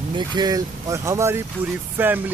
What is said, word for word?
निखिल और हमारी पूरी फैमिली